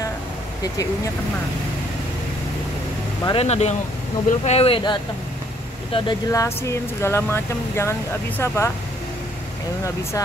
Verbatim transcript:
C C U-nya kena. Kemarin ada yang mobil V W datang, kita ada jelasin segala macam, jangan nggak bisa Pak, ya nggak bisa.